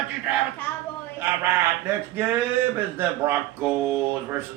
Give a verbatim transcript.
You, Travis? Cowboys. All right, next game is the Broncos versus